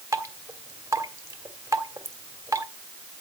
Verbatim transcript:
(no speech)